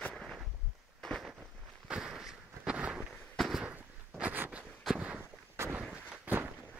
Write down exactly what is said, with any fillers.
(no speech)